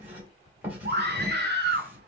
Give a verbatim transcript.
(no speech)